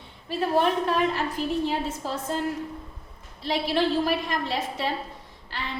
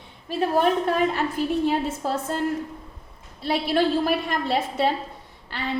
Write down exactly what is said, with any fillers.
With the world card, I'm feeling here this person, like you know you might have left them, and